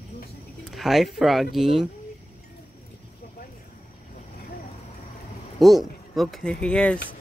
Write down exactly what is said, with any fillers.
Hi, Froggy. Oh, look, there he is.